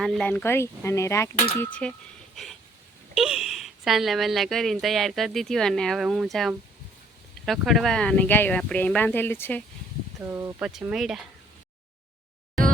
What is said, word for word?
સાંદલાન કરી અને રાખી દીધી છે. સાંદલા બાંદલા કરીને તૈયાર કરી દીધી અને હવે હું જાઉં રખડવા અને ગાયો આપણે અહીં બાંધેલું છે તો પછી મળ્યા.